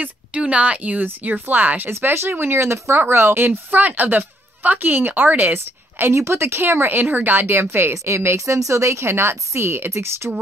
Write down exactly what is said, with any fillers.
do not use your flash, especially when you're in the front row in front of the fucking artist and you put the camera in her goddamn face. It makes them so they cannot see. It's extremely